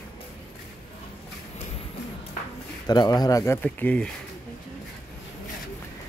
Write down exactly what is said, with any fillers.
Tara olahraga teh kieu.